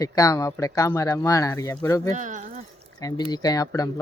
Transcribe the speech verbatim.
કામ આપણે કામારા માણા રહ્યા બરોબર, કઈ બીજી કઈ આપણા